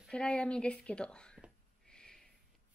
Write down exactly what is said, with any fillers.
暗闇ですけど